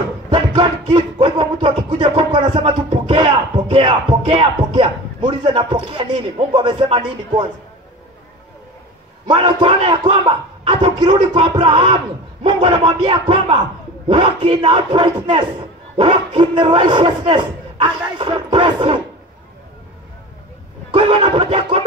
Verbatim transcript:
that God give. Kwa hivyo mtu akikuja kwako anasema tu pokea, pokea, pokea, pokea. Muulize napokea nini? Mungu amesema nini kwanza? Maana utaona ya kwamba hata ukirudi kwa Abrahamu, Mungu anamwambia kwamba walk in uprightness, walk in righteousness, and I shall bless you. Kwa hivyo anapatia